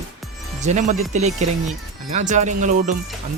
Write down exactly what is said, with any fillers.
ജനമധ്യത്തിലേക്ക് ഇറങ്ങി അനാചാരങ്ങളോടും